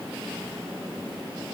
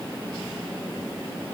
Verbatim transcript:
(no speech)